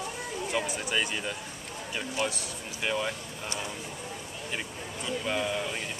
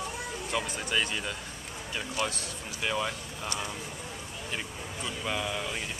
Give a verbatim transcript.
So obviously it's easier to get it close from the fairway. Um, hit a good, uh, I think he hit